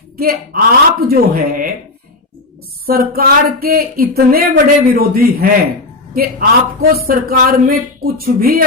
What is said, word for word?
कि आप जो है सरकार के इतने बड़े विरोधी हैं कि आपको सरकार में कुछ भी